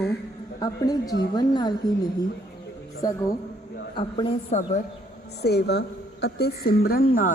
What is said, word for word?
ਆਪਣੇ ਜੀਵਨ ਨਾਲ ਹੀ ਨਹੀਂ ਸਗੋਂ ਆਪਣੇ ਸਬਰ, ਸੇਵਾ ਅਤੇ ਸਿਮਰਨ ਨਾਲ